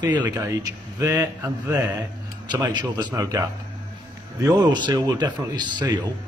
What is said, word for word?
feeler gauge there and there to make sure there's no gap. The oil seal will definitely seal,